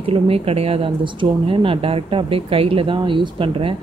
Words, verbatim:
கிலோமே கிடையாது அந்த ஸ்டோனு. நான் டேரெக்டாக அப்படியே கையில் தான் யூஸ் பண்ணுறேன்.